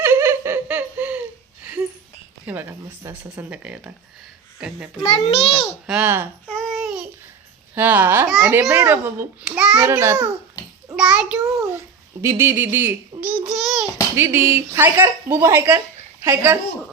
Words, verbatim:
हे बघा मस्त असं संध्याकाळी आता कन्यापूजन. हा हा आणि भैरव बाबू भैरवनाथ दादू दीदी दीदी दीदी दीदी हाय कर बुबू हाय कर हाय कर